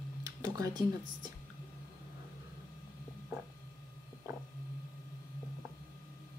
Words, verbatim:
Только одиннадцать.